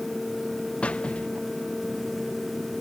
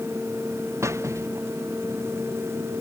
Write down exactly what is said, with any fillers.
(no speech)